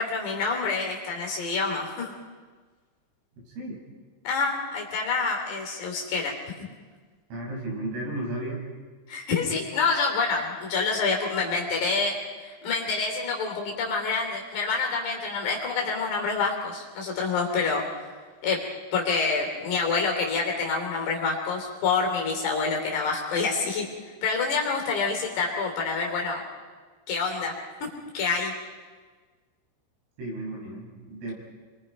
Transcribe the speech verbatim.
Pero mi nombre está en ese idioma. Sí. Ah, Aitana es euskera. Ah, sí, muy entero, no sabía. Sí, no, yo, bueno, yo lo sabía, me, me enteré, me enteré siendo un poquito más grande. Mi hermano también tiene nombre, es como que tenemos nombres vascos, nosotros dos, pero eh, porque mi abuelo quería que tengamos nombres vascos por mi bisabuelo que era vasco y así. Pero algún día me gustaría visitar como para ver, bueno, qué onda, qué hay. Sí, muy bonito.